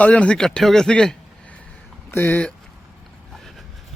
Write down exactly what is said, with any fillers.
ਸਾਰੇ ਜਣੇ ਅਸੀਂ ਇਕੱਠੇ ਹੋ ਗਏ ਸੀਗੇ ਤੇ